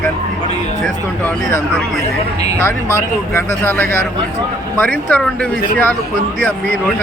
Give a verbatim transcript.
చేస్తుంటామని అందరికీ ఇదే. కానీ మాకు ఘంటసాల గారి గురించి మరింత రెండు విషయాలు పొంది మీ నోట